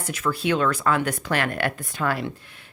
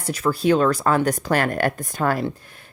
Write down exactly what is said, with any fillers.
message for healers on this planet at this time.